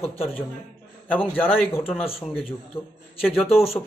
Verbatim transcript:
হত্যার জন্য এবং যারা এই ঘটনার সঙ্গে যুক্ত সে যত